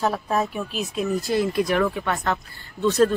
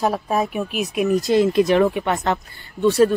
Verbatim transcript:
अच्छा लगता है, क्योंकि इसके नीचे इनके जड़ों के पास आप दूसरे